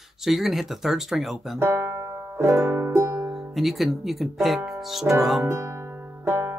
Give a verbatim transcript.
So you're going to hit the third string open, and you can you can pick strum,